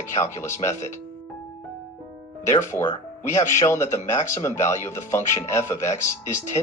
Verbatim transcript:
calculus method. Therefore, we have shown that the maximum value of the function f of x is ten